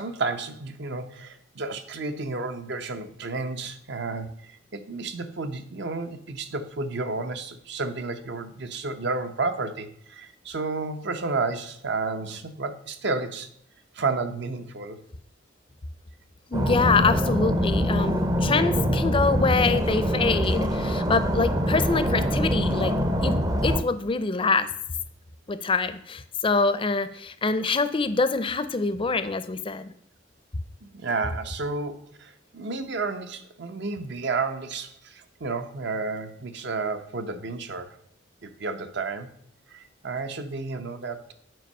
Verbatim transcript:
Sometimes, you know, just creating your own version of trends, uh, it makes the food, you know, it makes the food your own, as something like your, it's your own property. So personalized, and but still, it's fun and meaningful. Yeah, absolutely. Um, trends can go away, they fade, but like personal creativity, like it, it's what really lasts with time. So, uh, and healthy doesn't have to be boring, as we said. Yeah. So maybe our next, maybe our next, you know, uh, next uh, food adventure, if you have the time, I should be, you know, that